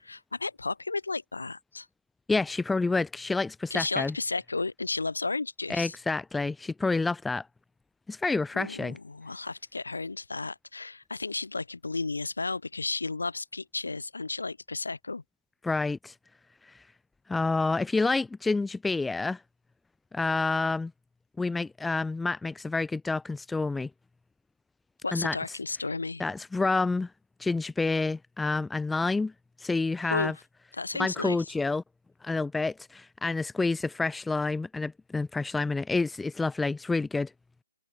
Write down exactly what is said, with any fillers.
I bet Poppy would like that. Yeah, she probably would, because she likes Prosecco. She likes Prosecco, and she loves orange juice. Exactly. She'd probably love that. It's very refreshing. Oh, I'll have to get her into that. I think she'd like a Bellini as well, because she loves peaches, and she likes Prosecco. Right. Oh, if you like ginger beer, um, we make um, Matt makes a very good dark and stormy. What's and that's dark and stormy? That's rum, ginger beer, um, and lime. So you have oh, lime nice. cordial, a little bit, and a squeeze of fresh lime and a and fresh lime in it. It's it's lovely. It's really good.